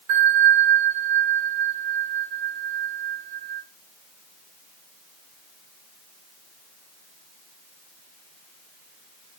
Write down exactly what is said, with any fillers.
(no speech)